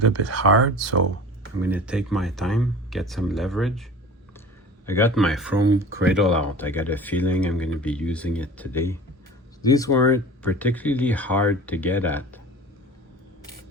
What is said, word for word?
a bit hard, so I'm going to take my time, get some leverage. I got my foam cradle out. I got a feeling I'm going to be using it today. So these weren't particularly hard to get at.